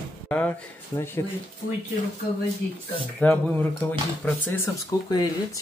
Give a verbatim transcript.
Так, значит... Будете руководить как? Да, будем руководить процессом. Сколько ей лет?